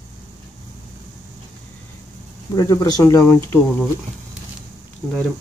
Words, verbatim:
ഇവിടെ ഒരു പ്രശ്നമില്ല എനിക്ക് തോന്നുന്നത്. എന്തായാലും